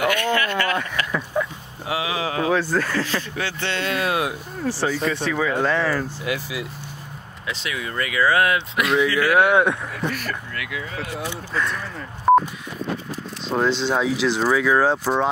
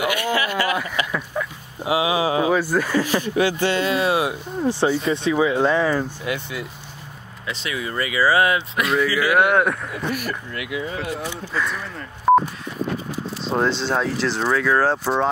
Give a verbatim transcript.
Oh. Oh. What's that? What the hell? So you can see where it lands. F it. I say we rig her up. Rig her up. Rig her up. Put, the other, put two in there. So this is how you just rig her up for